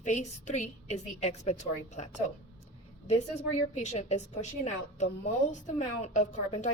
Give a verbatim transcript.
Phase three is the expiratory plateau. This is where your patient is pushing out the most amount of carbon dioxide